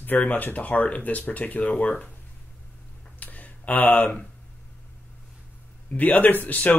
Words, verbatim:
very much at the heart of this particular work. Um, the other, th- so